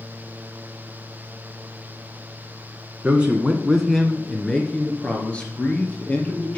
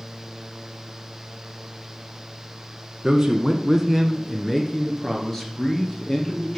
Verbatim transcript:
Those who went with him in making the promise breathed into the